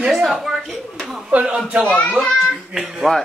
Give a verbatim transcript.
Yeah. It's not working. But until I looked you in the... Right.